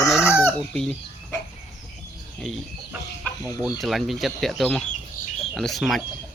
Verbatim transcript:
ในนี่บงปูนปีนี่บงปูนจะลันเป็นจัดเตะตัวมั้งอันนี้สมัคร